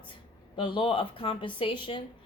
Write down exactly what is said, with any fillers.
the law of compensation